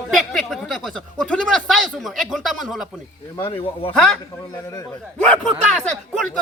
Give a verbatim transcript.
pack pack pack কথা কৈছ অথনি মই চাই আছো মই এক ঘণ্টা মান হ'ল আপুনি ইমান ওয়াশ খাব লাগে ৰে মোৰ ফুটা আছে